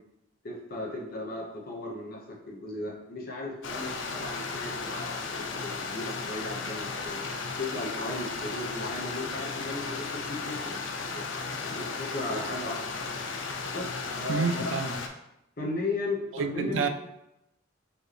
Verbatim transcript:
تبقى تبدأ بقى تطور من نفسك في الجزء ده. مش عارف، هل طبعا في ناس بتبقى كبيرة شوية عشان تبدأ الحوار في جزء معين، ومش عارف ان انت لسه فيه بتفكر على حاجة واحدة. بس مم. فنيا فكريا